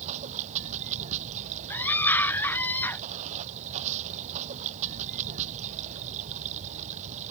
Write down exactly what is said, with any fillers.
(no speech)